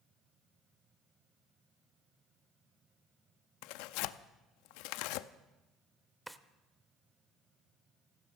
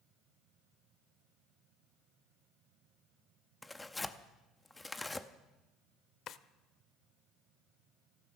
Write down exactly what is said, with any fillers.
(no speech)